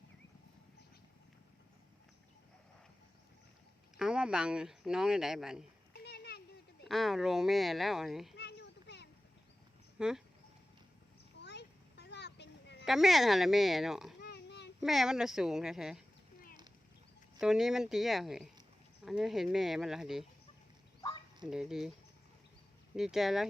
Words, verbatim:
เอาว่าบังน้องได้ไหนบ้างอ้าวลงแม่แล้วอันนี้ฮะกับแม่ทำอะไรแม่เนาะแม่มันละสูงแท้ๆตัวนี้มันเตี้ยเหรออันนี้เห็นแม่มันละดีอันนี้ดีดีใจแล้ว